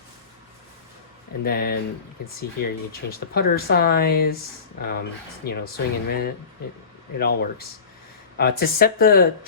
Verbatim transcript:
And then you can see here, you change the putter size, um, you know, swing and minute, it, it all works. Uh, to set the